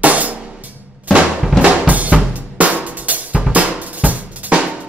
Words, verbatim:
(no speech)